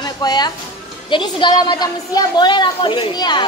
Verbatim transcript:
Meko ya. Jadi segala macam usia boleh lah kok di sini ya.